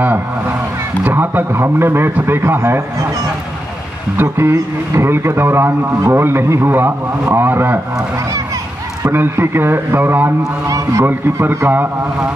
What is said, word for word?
जहां तक हमने मैच देखा है जो कि खेल के दौरान गोल नहीं हुआ और पेनल्टी के दौरान गोलकीपर का